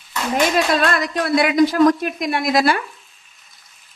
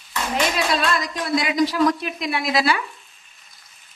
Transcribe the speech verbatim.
ಬೇಯಬೇಕಲ್ವ, ಅದಕ್ಕೆ ಒಂದೆರಡು ನಿಮಿಷ ಮುಚ್ಚಿಡ್ತೀನಿ ನಾನು ಇದನ್ನು.